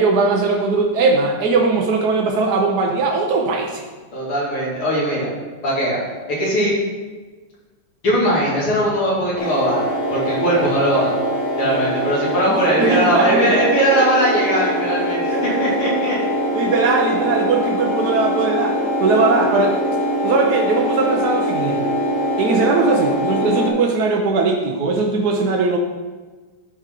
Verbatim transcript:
ellos van a hacer lo que nosotros, es más, ellos mismos son los que van a empezar a bombardear otros países. Totalmente. Oye, mira, Paquera, es que si, yo me imagino, ese robot no va a poder que va a bajar, porque el cuerpo no lo va a dar, realmente, pero si fuera por él, mira la van a llegar, realmente. Literal, literal, porque el cuerpo no le va a poder dar, no le va a dar, pero, ¿tú sabes qué? Yo me puse a pensar lo siguiente, en escenarios así, es un tipo de escenario apocalíptico, es un tipo de escenario no